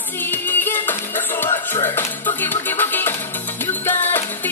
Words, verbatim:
See it. That's on that track. Boogie, boogie, boogie. You got